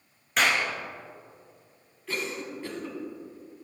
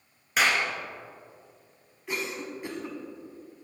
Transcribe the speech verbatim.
(no speech)